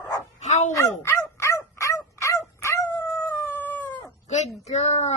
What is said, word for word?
Ow! Good girl.